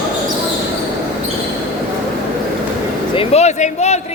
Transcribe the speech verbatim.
Same ball, same ball.